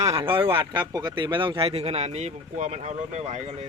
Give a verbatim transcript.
ห้าร้อยวัตต์ครับปกติไม่ต้องใช้ถึงขนาดนี้ผมกลัวมันเอารถไม่ไหวก็เลย